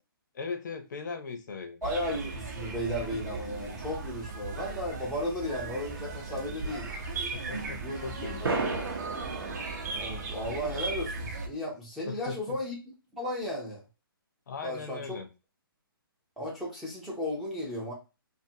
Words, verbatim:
Evet, evet, Beylerbeyi Sarayı. Bayağı gürültüsüdür Beylerbeyi'nin ama yani. Çok gürültüsü oradan da babarılır yani. O öyle kaçar belli değil. Allah helal olsun. İyi yapmış. Senin yaş o zaman iyi falan yani. Aynen şu an öyle. Çok... Ama çok sesin çok olgun geliyor.